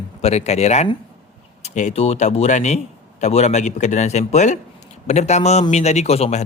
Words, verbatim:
perkadiran, iaitu taburan ni, taburan bagi perkadiran sampel. Benda pertama, min tadi kosong